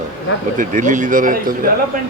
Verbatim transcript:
ಮತ್ತೆ ಡೆಲ್ಲಿಲಿ ಇದ್ದಾರೆ ಅಂತಂದ್ರೆ